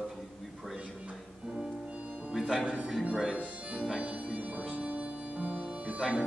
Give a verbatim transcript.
We praise your name. We thank you for your grace. We thank you for your mercy. We thank you